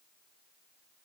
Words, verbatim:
(no speech)